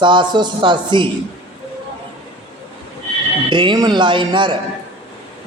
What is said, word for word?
सात सौ सतासी ड्रीम लाइनर